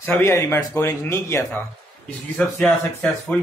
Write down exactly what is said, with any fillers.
सभी एलिमेंट्स को अरेंज नहीं किया था, इसलिए सबसे ज्यादा सक्सेसफुल